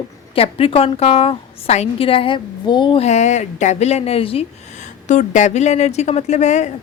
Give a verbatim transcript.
Capricorn का sign गिरा है वो है डेविल एनर्जी। तो डेविल एनर्जी का मतलब है